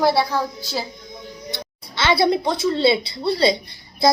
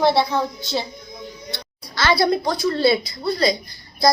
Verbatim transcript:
দেখা হচ্ছে। আজ আমি প্রচুর লেট, বুঝলে?